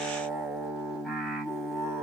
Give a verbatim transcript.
(no speech)